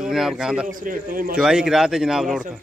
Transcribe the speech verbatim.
जनाब गांदा चवाई कराते जनाब लोड